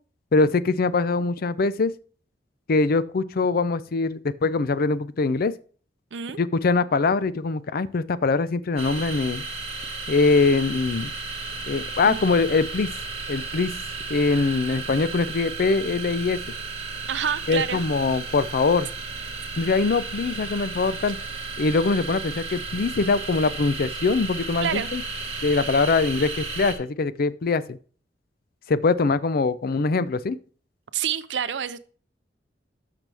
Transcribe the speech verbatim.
pero sé que sí me ha pasado muchas veces que yo escucho, vamos a decir, después que comencé a aprender un poquito de inglés, ¿Mm? yo escuché una palabra y yo como que, ay, pero esta palabra siempre la nombran en, en- eh, ah, como el, el please, el please en español que uno escribe P L I S, Ajá, es claro. como, por favor. Y dice, ay, no, please, hágame el favor, tal. Y luego uno se pone a pensar que please es la- como la pronunciación un poquito más Claro. dulce de la palabra de inglés que es please, así que se escribe please. Se puede tomar como, como un ejemplo, ¿sí? Sí, claro, es